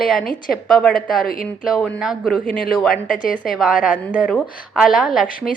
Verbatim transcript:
అని చెప్పబడతారు ఇంట్లో ఉన్న గృహిణులు, వంట చేసే వారందరూ. అలా లక్ష్మీ